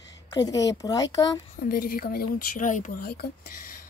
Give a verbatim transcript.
Cred că e eporaică. Îmi verificăm mai de mult și era eporaică.